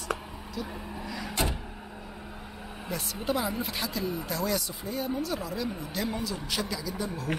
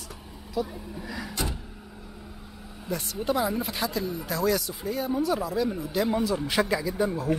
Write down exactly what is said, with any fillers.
اتفضل. بس وطبعا عندنا فتحات التهويه السفليه. منظر العربيه من قدام منظر مشجع جدا وهجومي